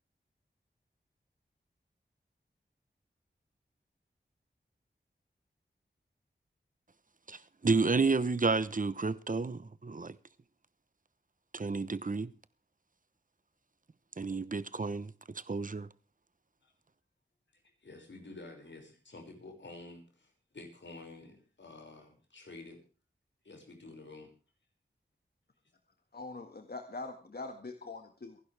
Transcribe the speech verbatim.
Do any of you guys do crypto, like to any degree? Any Bitcoin exposure? Yes, we do that. Yes, some people own Bitcoin, uh, trade it. Yes, we do in the room. I own a got got a, got a Bitcoin or two.